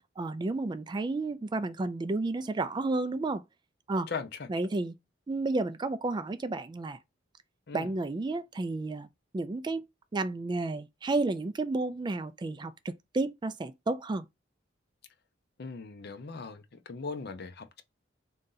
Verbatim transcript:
Ờ, nếu mà mình thấy qua màn hình thì đương nhiên nó sẽ rõ hơn, đúng hông? Ờ, Chuẩn, chuẩn. vậy thì, ưm, bây giờ mình có một câu hỏi cho bạn là bạn Ừm. nghĩ á thì, ờ, những cái ngành nghề hay là những cái môn nào thì học trực tiếp nó sẽ tốt hơn? Ừm, nếu mà những cái môn mà để học tr